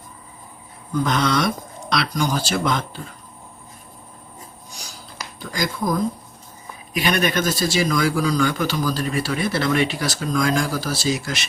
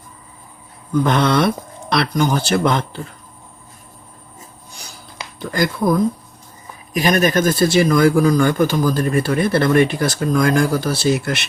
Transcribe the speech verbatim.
ভাগ আট নং হচ্ছে বাহাত্তর। তো এখন এখানে দেখা যাচ্ছে যে নয় গুণন নয় প্রথম বন্ধনীর ভিতরে, তাহলে আমরা এটি কাজ করি। নয় নয় কত হচ্ছে একাশি,